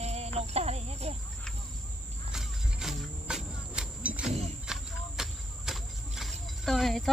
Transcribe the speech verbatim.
ลงตาเลยเนี่ยเดียวตัว